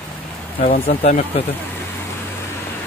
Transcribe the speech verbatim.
Mai avanzando time equity.